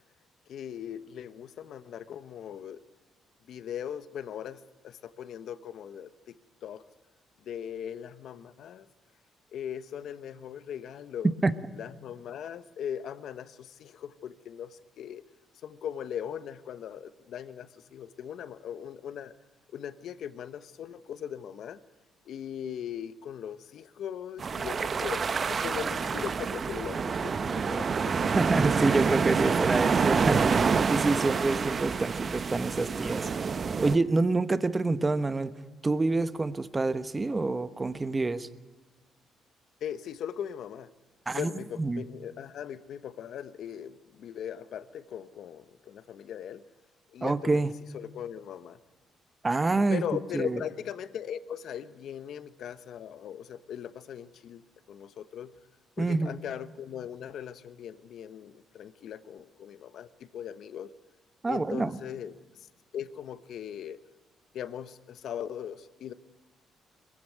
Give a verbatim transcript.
que le gusta mandar como videos, bueno, ahora está poniendo como TikToks de las mamás eh, son el mejor regalo. Las mamás eh, aman a sus hijos porque no sé qué, son como leonas cuando dañan a sus hijos. Tengo una, un- una, una tía que manda solo cosas de mamá y con los hijos y eso no se lo pasa con los hijos tampoco lo hace. Sí, yo creo que sí es para eso. Y sí, siempre, siempre están, siempre están esas tías. Oye, no, nunca te he preguntado, Manuel, ¿tú vives con tus padres, sí? ¿O con quién vives? Eh, sí, solo con mi mamá. Ah, Bueno, mi, pap- mi, mi- ajá, mi- mi papá eh, vive aparte con, con, con la familia de él y ok. actualmente sí solo con mi mamá. Ah, qué Pero, pero chévere. prácticamente, eh, o sea, él viene a mi casa, o, o sea, él la pasa bien chill con nosotros, porque han Ujú. quedado como en una relación bien, bien tranquila con, con mi mamá, tipo de amigos. Ah, bueno. Entonces, es como que, digamos, sábados y